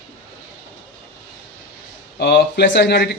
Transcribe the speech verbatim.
Uh, flash charge not